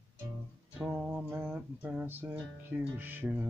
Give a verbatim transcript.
torment, persecution.